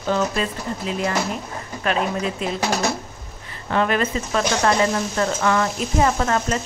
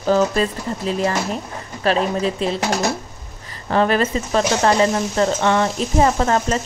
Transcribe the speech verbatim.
Paste घातलेली आहे. कढईमध्ये तेल घालून व्यवस्थित परतत आल्यानंतर इथे आपण आपल्या